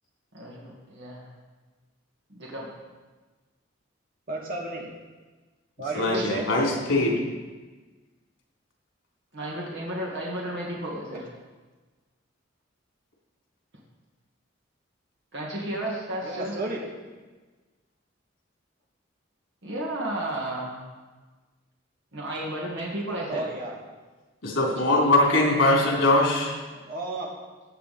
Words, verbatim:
Harus ya become What's happening? It's What you like say? ice skate. no inverter inverter inverter making focus there. Can't you hear us? That's Yeah, Chandra. slowly. Yeah. No, I invited many people. I Oh said. yeah. Is the phone working, Pastor Josh? Oh,